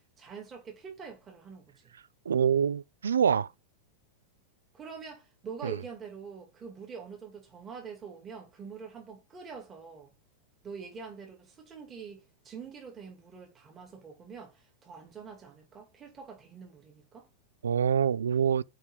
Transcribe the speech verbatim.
자연스럽게 필터 역할을 하는 거지. 오, 우와. 그러면 너가 응, 얘기한 대로 그 물이 어느 정도 정화돼서 오면 그 물을 한번 끓여서 너 얘기한 대로 그 수증기, 증기로 된 물을 담아서 먹으면 더 안전하지 않을까? 필터가 돼 있는 물이니까? 어, 우와.